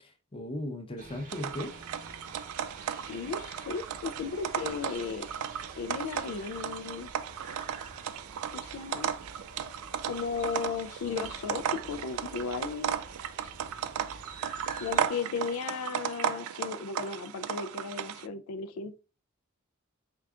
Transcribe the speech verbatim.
Uh, interesante, ¿qué? Sí, sí, sí, porque tiene raíces, ¿cómo se llama? Como filosófico, como igual, lo que tenía, sí, bueno, aparte de que era demasiado inteligente,